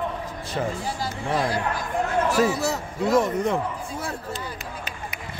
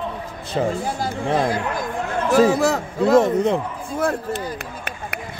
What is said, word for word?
Chas, mano. Sí, dudó, dudó. Suerte.